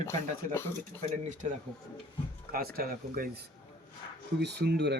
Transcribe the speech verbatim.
Pant আছে দেখো, প্যান্টের নিচটা দেখো, কাজটা দেখো গাইস, খুবই সুন্দর।